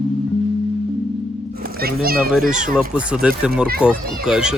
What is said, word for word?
Карліна вирішила посадити морковку, каже.